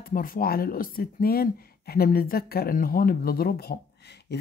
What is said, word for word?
مرفوعة على الأس اتنين، احنا بنتذكر ان هون بنضربهم.